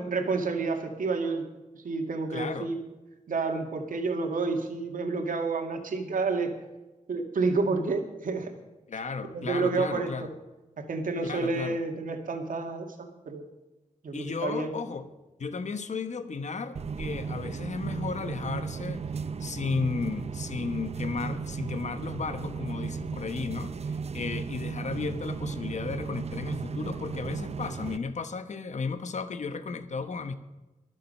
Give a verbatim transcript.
responsabilidad afectiva. Yo si tengo que claro. decir, dar un porqué, yo lo doy. Si me he bloqueado a una chica, le, le explico por qué. Claro, claro, claro, claro. La gente no claro, suele claro. tener tanta esa, pero yo y yo, ojo, yo también soy de opinar que a veces es mejor alejarse sin, sin, quemar, sin quemar los barcos, como dicen por allí, ¿no? Eh, y dejar abierta la posibilidad de reconectar en el futuro, porque a veces pasa. A mí me pasa que a mí me ha pasado que yo he reconectado con amistades